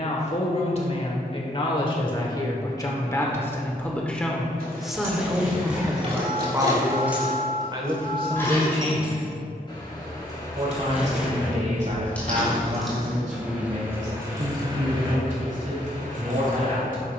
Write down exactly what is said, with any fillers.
Now full grown to man, acknowledged as I hear by John the Baptist, and in public shown, Son only from heaven by his Father born, I look for some great change. Four times in three days our tavern runs in its ruby maze. He feared no tasted, nor that.